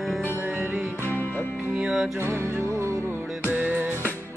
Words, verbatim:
मेरी अखियां झुंझू